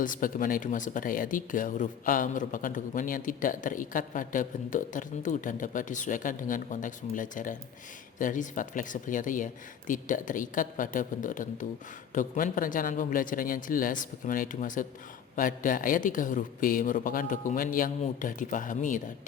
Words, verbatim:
Sebagaimana dimaksud pada ayat tiga, huruf A merupakan dokumen yang tidak terikat pada bentuk tertentu dan dapat disesuaikan dengan konteks pembelajaran. Jadi sifat fleksibel ya, tidak terikat pada bentuk tertentu. Dokumen perencanaan pembelajaran yang jelas, sebagaimana dimaksud pada ayat tiga huruf B, merupakan dokumen yang mudah dipahami tadi.